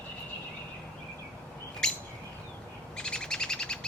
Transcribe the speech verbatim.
(no speech)